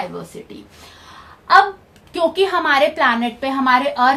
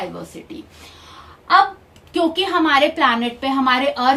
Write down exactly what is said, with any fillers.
Diversity. अब क्योंकि हमारे प्लैनेट पे, हमारे अर्थ